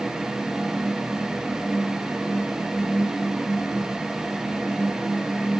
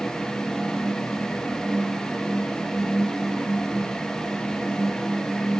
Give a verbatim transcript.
(no speech)